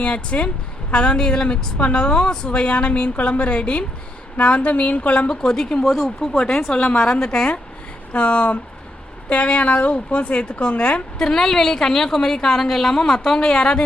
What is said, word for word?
பண்ணியாச்சு. அதை வந்து இதில் மிக்ஸ் பண்ணதும் சுவையான மீன் குழம்பு ரெடி. நான் வந்து மீன் குழம்பு கொதிக்கும் போது உப்பு போட்டேன், சொல்ல மறந்துட்டேன். தேவையான அளவு உப்பும் சேர்த்துக்கோங்க. திருநெல்வேலி கன்னியாகுமரி காரங்க இல்லாமல் மற்றவங்க யாராவது